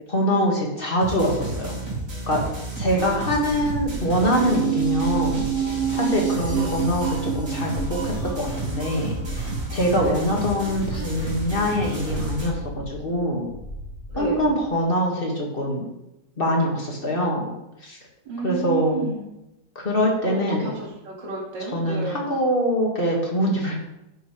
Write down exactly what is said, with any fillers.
번아웃이 자주 왔었어요. 그러니까 제가 하는 원하는 일이면 사실 그런 번아웃을 조금 잘 극복했던 것 같은데 제가 원하던 분야의 일이 아니었어가지고 조금 번아웃이 조금 많이 왔었어요. 그래서 음. 그럴 어떻게 때는 하셨어요? 그럴 때? 저는 네. 한국의 부모님을